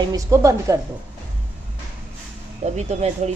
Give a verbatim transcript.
इसको बंद कर दो। अभी तो मैं थोड़ी